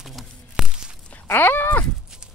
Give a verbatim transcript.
Ah!